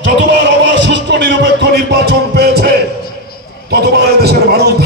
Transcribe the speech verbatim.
যতবার আবার সুষ্ঠু নিরপেক্ষ নির্বাচন পেয়েছে ততবার দেশের মানুষ